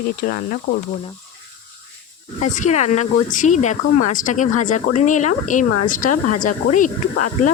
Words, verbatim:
কিছু রান্না করব না। আজকে রান্না করছি, দেখো মাছটাকে ভাজা করে নিলাম। এই মাছটা ভাজা করে একটু পাতলা